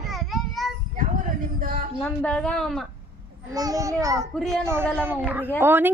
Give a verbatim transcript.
ಯಾವ ಊರು ನಿಮ್ದು? ನಮ್ ಬೆಳಗಾವಮ್ಮ. ಕುರಿ ಏನು ಹೋಗಲ್ಲಮ್ಮ ಊರಿಗೆ.